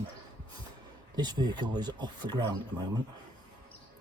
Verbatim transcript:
This vehicle is off the ground at the moment.